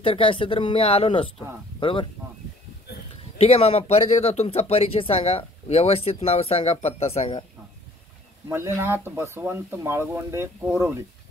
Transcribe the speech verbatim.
तर काय असतं तर मी आलो नसतो, बरोबर. ठीक आहे मामा, परत एकदा तुमचा परिचय सांगा, व्यवस्थित नाव सांगा, पत्ता सांगा. मल्लीनाथ बसवंत माळगोंडे, कोरवली.